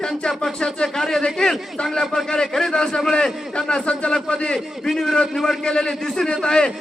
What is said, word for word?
त्यांच्या पक्षाचे कार्य देखील चांगल्या प्रकारे करीत असल्यामुळे त्यांना संचालकपदी बिनविरोध निवड केलेली दिसून येत आहे।